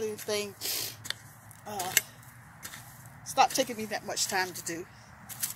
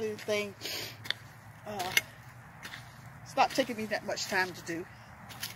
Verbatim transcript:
thing. Uh, it's not taking me that much time to do.